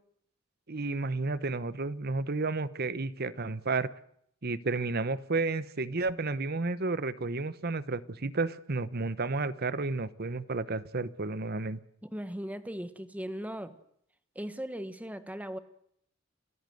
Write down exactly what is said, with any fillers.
Imagínate, nosotros, nosotros íbamos que, y que a acampar y terminamos fue enseguida, apenas vimos eso, recogimos todas nuestras cositas, nos montamos al carro y nos fuimos para la casa del pueblo nuevamente. Imagínate, y es que quién no. Eso le dicen acá la abuela.